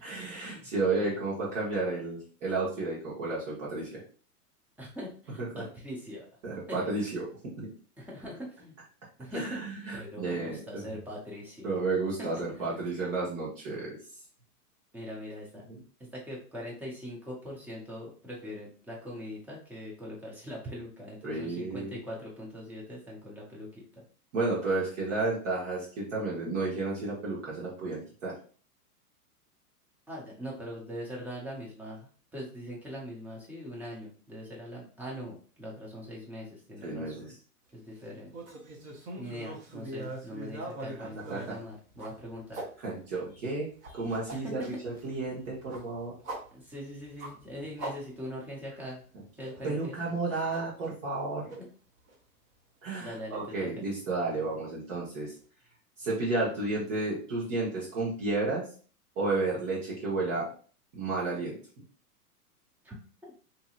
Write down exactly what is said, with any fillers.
Sí, oye, ahí como para cambiar el, el outfit ahí, como, hola, soy Patricia. Patricia. Eh, Patricio. Hoy no me Eh, gusta ser Patricio. no me gusta ser Patricia en las noches. Mira, mira, esta. Esta que cuarenta y cinco por ciento prefieren la comidita que colocarse la peluca. Entonces un cincuenta y Sí. cuatro punto siete están con la peluquita. Bueno, pero es que la ventaja es que también no dijeron si la peluca se la podían quitar. Ah, de- no, pero debe ser la, la misma. Pues dicen que la misma, sí, un año. Debe ser a la. Ah, no, la otra son seis meses, tienes Seis razón. meses. Es diferente. Autre question, Ni idea, toujours no sé, celui-là, no me dice celui-là, acá avec un cuánto va a point. llamar. Voy a preguntar. ¿Yo qué? ¿Cómo así servicio al cliente, por favor? Sí, sí, sí, sí. Ey, necesito una urgencia acá. ¿Qué? Espere que. Peluca morada, por favor. Dale, dale, Ok, te toca. listo, dale, vamos entonces. Cepillar tu diente, tus dientes con piedras o beber leche que huela mal aliento.